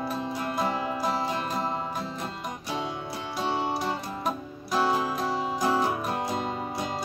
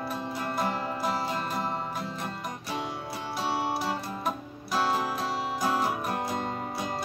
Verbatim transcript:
(no speech)